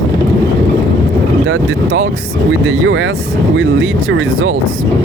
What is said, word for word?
that the talks with the U S will lead to results.